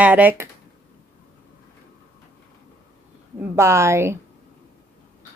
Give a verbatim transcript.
Attic. Bye.